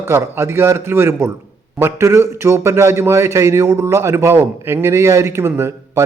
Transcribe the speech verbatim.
സർക്കാർ അധികാരത്തിൽ വരുമ്പോൾ മറ്റൊരു ചുവപ്പൻ രാജ്യമായ ചൈനയോടുള്ള അനുഭാവം എങ്ങനെയായിരിക്കുമെന്ന്